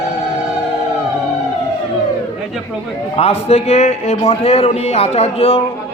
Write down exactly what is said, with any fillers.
আজ থেকে এ মঠের উনি আচার্য